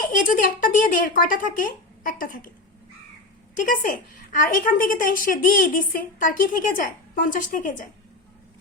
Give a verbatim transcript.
এ যদি একটা দিয়ে দেয় কয়টা থাকে? একটা থাকে, ঠিক আছে। আর এখান থেকে তো সে দিয়েই দিচ্ছে, তার কি থেকে যায়? পঞ্চাশ থেকে যায়।